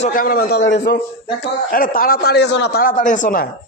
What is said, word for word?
Cameraman তাড়াতাড়ি এসো। আরে তাড়াতাড়ি এসো না, তাড়াতাড়ি এসো না।